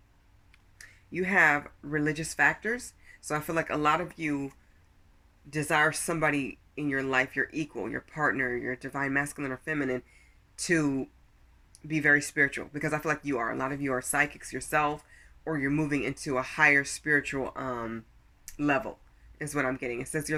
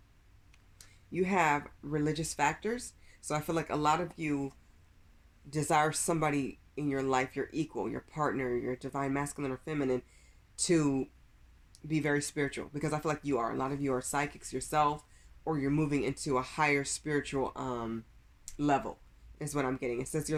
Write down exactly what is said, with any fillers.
You have religious factors. So I feel like a lot of you desire somebody in your life, your equal, your partner, your divine masculine or feminine, to be very spiritual, because I feel like you are. A lot of you are psychics yourself, or you're moving into a higher spiritual um, level, is what I'm getting. It says you're